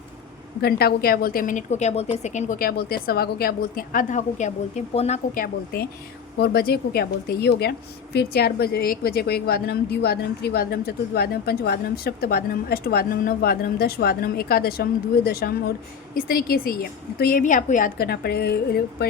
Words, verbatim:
घंटा को क्या बोलते हैं, मिनट को क्या बोलते हैं, सेकंड को क्या बोलते हैं, सवा को क्या बोलते हैं, आधा को क्या बोलते हैं, पौना को क्या बोलते हैं और बजे को क्या बोलते हैं। ये हो गया। फिर चार बजे एक बजे को एक वादनम, द्विवादनम, त्रिवादनम, चतुर्थवादनम, पंचवादनम, सप्तवादनम, अष्टवादनम, नववादनम, दशवादनम, एकादशम, द्वादशम और इस तरीके से ही है। तो ये भी आपको याद करना पड़े